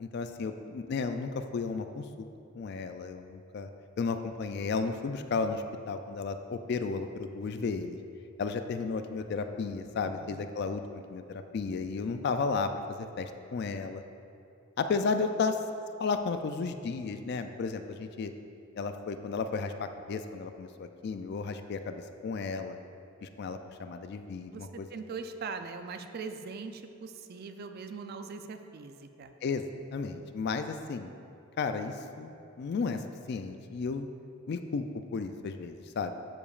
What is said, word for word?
Então, assim, eu, né, eu nunca fui a uma consulta com ela, eu nunca eu não acompanhei ela, não fui buscar ela no hospital quando ela operou, ela operou duas vezes. Ela já terminou a quimioterapia, sabe, fez aquela última quimioterapia e eu não estava lá pra fazer festa com ela. Apesar de eu estar s falar com ela todos os dias, né, por exemplo, a gente ela foi quando ela foi raspar a cabeça, quando ela começou a quimio, eu raspei a cabeça com ela, fiz com ela por chamada de vídeo, uma Você coisa tentou estar, né, o mais presente possível, mesmo na ausência física. Exatamente. Mas, assim, cara, isso não é suficiente e eu me culpo por isso às vezes, sabe.